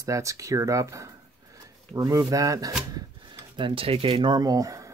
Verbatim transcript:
That's cured up. Remove that, then take a normal